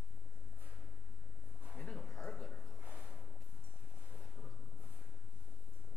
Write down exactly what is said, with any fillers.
没那个牌儿搁这儿。